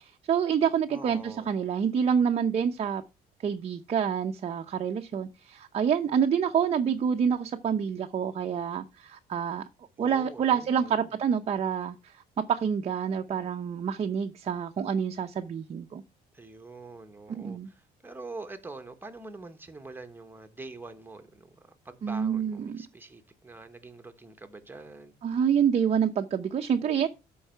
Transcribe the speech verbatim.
So, hindi ako nagkukuwento sa Mm. kanila, hindi lang naman din sa kaibigan, sa karelasyon. Ayan, ano din ako, nabigo din ako sa pamilya ko kaya, ah, wala Oh, wala silang ayun. karapatan 'no, para mapakinggan or parang makinig sa kung ano yung sasabihin ko. Ayun, oo. Mm. Pero eto 'no, paano mo naman sinimulan yung, ah, day one mo 'no, nung, ah, pagbangon mo? May Hmm. specific na naging routine ka ba diyan? Ah, yung day one ng pagkabigo siyempre 'yan